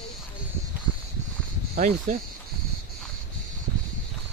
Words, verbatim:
Hangisi?